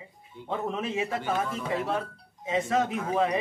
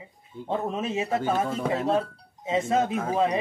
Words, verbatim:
और उन्होंने ये तक कहा कि कई बार ऐसा भी हुआ है